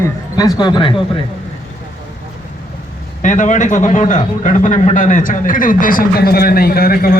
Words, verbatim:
Please cooperate. పేదవాడికి ఒక పూట కడుపు నింపడానే చక్కటి ఉద్దేశంతో మొదలైన ఈ కార్యక్రమం